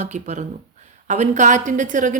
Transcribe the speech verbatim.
ആക്കി പറന്നു. അവൻ കാറ്റിന്റെ ചിറകിന്